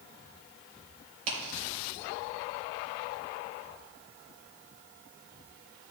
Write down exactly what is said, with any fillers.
(no speech)